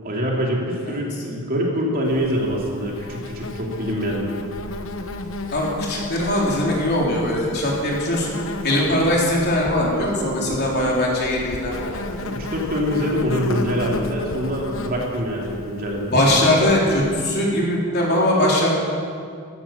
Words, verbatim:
Acayip acayip bir sürü garip grup anime izledim aslında. Küçük küçük çok bilinmeyen. Abi küçükleri falan izlemek iyi oluyor böyle. Şart diye bitiriyorsun. Alien Paradise diye bir tane var biliyor musun? Mesela bayağı bence yeni yeni. üç dört bölüm izledim olur güncel halinde. Sonra bıraktım yani güncel. Başlarda kötüsü gibi de ama başlar